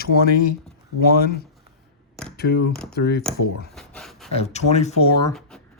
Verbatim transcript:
twenty, one, two, three, four. I have twenty-four